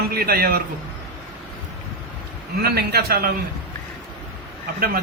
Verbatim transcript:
Complete అయ్యే వరకు. ఇంకా చాలా ఉంది అప్పుడే